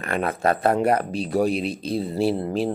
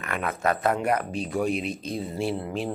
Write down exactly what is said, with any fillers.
anak tetangga bigoiri iznin min